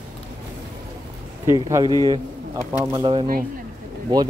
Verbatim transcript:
ठीक ठाक जी। आप मतलब इनू बहुत